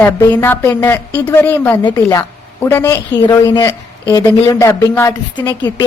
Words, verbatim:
Dub ചെയ്യുന്ന ആ പെണ്ണ് ഇതുവരെയും വന്നിട്ടില്ല. ഉടനെ ഹീറോയിന് ഏതെങ്കിലും ഡബ്ബിംഗ് ആർട്ടിസ്റ്റിനെ കിട്ടിയ